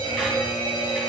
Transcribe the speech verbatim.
(no speech)